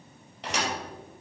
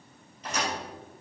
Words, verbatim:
(no speech)